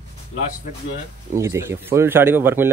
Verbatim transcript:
last तक जो है ये देखिए फुल साड़ी पे वर्क मिलने